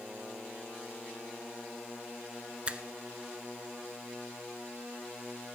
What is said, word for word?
(no speech)